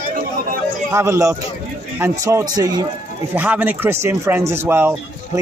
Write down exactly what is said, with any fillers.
have a look and talk to you. If you have any Christian friends as well,